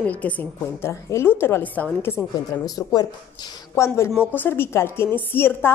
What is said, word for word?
en el que se encuentra el útero, al estado en el que se encuentra nuestro cuerpo. Cuando el moco cervical tiene cierta